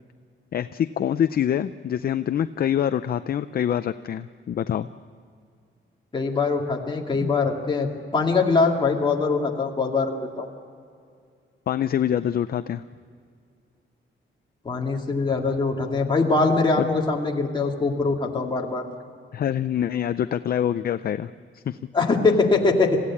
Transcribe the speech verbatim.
ऐसी कौन सी चीज़ है जिसे हम दिन में कई बार उठाते हैं और कई बार रखते हैं, बताओ। कई बार उठाते हैं कई बार रखते हैं, पानी का गिलास भाई, बहुत बार उठाता हूँ बहुत बार रख देता हूँ। पानी से भी ज़्यादा जो उठाते हैं। पानी से भी ज्यादा जो उठाते हैं भाई, बाल मेरे आंखों के सामने गिरते हैं, उसको ऊपर उठाता हूँ बार बार। अरे नहीं यार, जो टकला है वो क्या उठाएगा। अरे